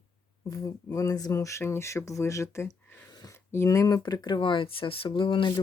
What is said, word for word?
вони змушені, щоб вижити. І ними прикриваються, особливо не